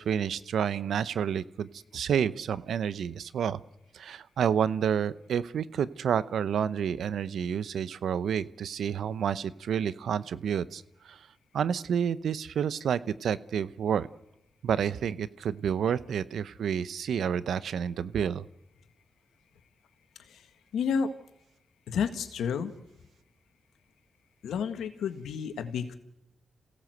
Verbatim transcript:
finish drying naturally could save some energy as well. I wonder if we could track our laundry energy usage for a week to see how much it really contributes. Honestly, this feels like detective work, but I think it could be worth it if we see a reduction in the bill. You know, that's true. Laundry could be a big